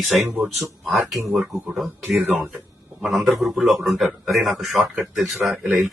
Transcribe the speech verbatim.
ఈ sign boards parking వరకు కూడా క్లియర్ గా ఉంటాయి. మన అందరి గ్రూపుల్లో ఒకడు ఉంటాడు, అరే నాకు షార్ట్ కట్ తెలుసురా ఇలా